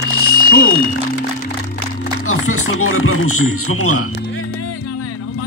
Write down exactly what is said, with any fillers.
Show! A festa agora é pra vocês. Vamos lá.